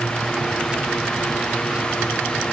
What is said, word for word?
(no speech)